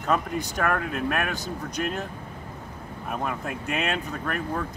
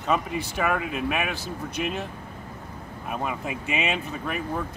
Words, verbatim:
Company started in Madison, Virginia. I want to thank Dan for the great work